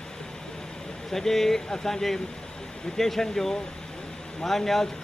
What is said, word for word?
सॼे असांजे विदेशनि जो महान्यास